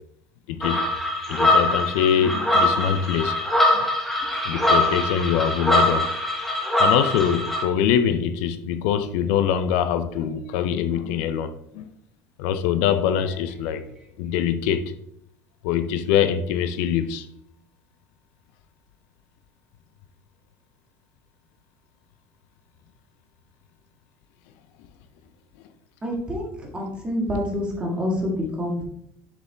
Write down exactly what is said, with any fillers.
It is it is I can say dismantless the protection you have relied on. And also for relieving it is because you no longer have to carry everything alone. And also that balance is like delicate, but it is where intimacy lives. I think unseen battles can also become